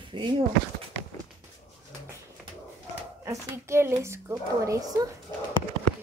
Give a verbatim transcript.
frío. Así que les go por eso.